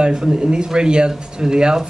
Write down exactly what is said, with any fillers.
From the, in these radiata to the outside.